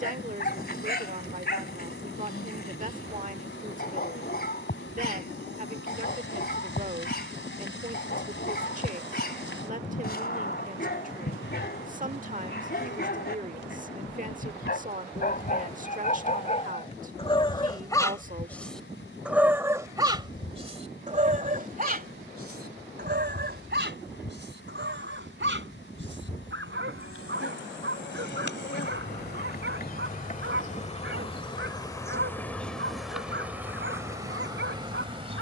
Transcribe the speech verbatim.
Danglers were created on by Dartmouth, who brought him the best wine and fruits available. Then, having conducted him to the road, and pointed with his chase, left him leaning against a tree. Sometimes he was delirious, and fancied he saw an old man stretched on a pallet. He, also,